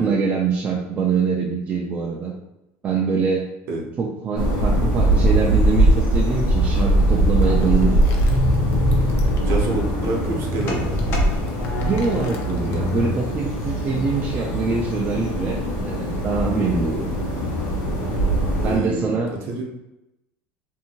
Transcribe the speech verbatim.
aklına gelen bir şarkı bana önerebileceği bu arada. Ben böyle Ee, çok farklı farklı, farklı şeyler dinlemeyi çok sevdiğim için şarkı toplamaya bayılıyorum. Caz olarak bırakıyor musun genelde? Genel olarak olur ya. Böyle basit çok sevdiğim bir şey yapma gelirse özellikle e, daha memnun olurum. Ben de sana Bateri